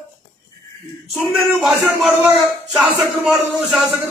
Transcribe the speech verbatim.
ಸುಮ್ಮನೆ ನೀವು ಭಾಷಣ ಮಾಡುವಾಗ ಶಾಸಕರು ಮಾಡಿದ್ರು ಶಾಸಕರು